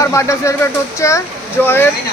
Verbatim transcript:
birthday celebrate হচ্ছে জয়ের